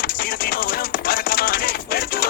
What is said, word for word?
Sino que no vean para camanes, pero tú